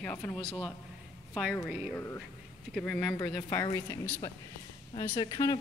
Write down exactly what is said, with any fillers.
He often was a lot fiery, or if you could remember the fiery things, but as a kind of